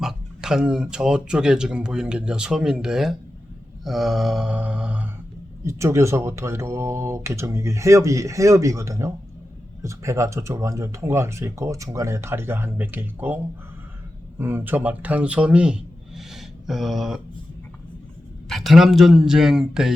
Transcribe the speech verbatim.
막탄 저쪽에 지금 보이는 게 이제 섬인데, 어, 이쪽에서부터 이렇게 좀 이게 해협이, 해협이거든요. 그래서 배가 저쪽으로 완전히 통과할 수 있고, 중간에 다리가 한 몇 개 있고, 음, 저 막탄 섬이, 어, 베트남 전쟁 때